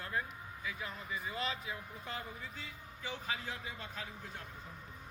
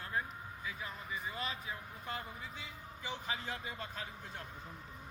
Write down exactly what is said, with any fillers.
যাবেন, এইটা আমাদের রেওয়াজ এবং প্রকার রীতি। কেউ খালি হাতে বা খালি উঠে যাবে।